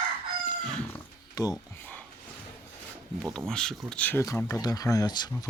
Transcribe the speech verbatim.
তো বদমাশি করছে, কানটা দেখা যাচ্ছে না।